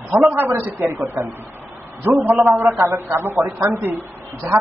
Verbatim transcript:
ଭଲ ଭାବରେ ସେ ତିଆରି କରିଥାନ୍ତି। ଯେଉଁ ଭଲ ଭାବରେ କାମ କରିଥାନ୍ତି, ଯାହା